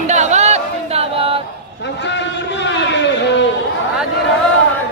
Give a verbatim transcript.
जिंदाबाद जिंदाबाद।